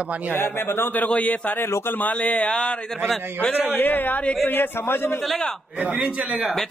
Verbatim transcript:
पानी यार मैं बताऊं तेरे को, ये सारे लोकल माल है यार इधर। पता नहीं ये यार, एक तो ये समझ नहीं चलेगा, बेहतरीन चलेगा।